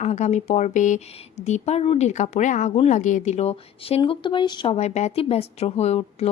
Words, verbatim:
আগামী পর্বে দীপা রুডির কাপড়ে আগুন লাগিয়ে দিল। সেনগুপ্ত বাড়ির সবাই ব্যতিব্যস্ত হয়ে উঠল।